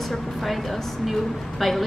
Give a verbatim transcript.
provide us new violin